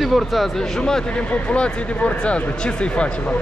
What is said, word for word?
Divorțează, jumătate din populație divorțează. Ce să-i facem?